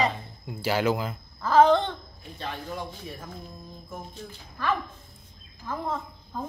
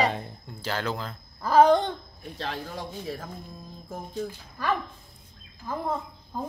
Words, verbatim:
Dài luôn hả? Ừ. Trời lâu lâu cũng về thăm cô chứ. Không. Không không.